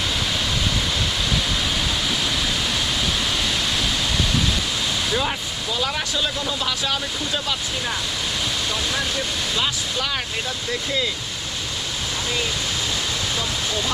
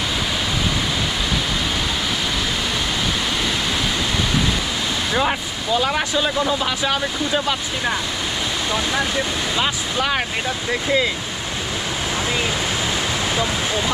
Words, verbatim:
বলার আসলে কোনো ভাষা আমি খুঁজে পাচ্ছি না। ঝর্ণার যে লাস্ট প্লান্ট এটা দেখে আমি একদম